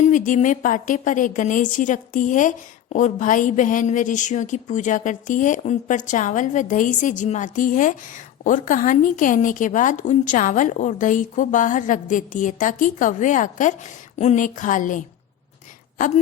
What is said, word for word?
विधि में पाटे पर एक गणेश जी रखती है और भाई बहन व ऋषियों की पूजा करती है। उन पर चावल व दही से जिमाती है और कहानी कहने के बाद उन चावल और दही को बाहर रख देती है ताकि कौवे आकर उन्हें खा लें। अब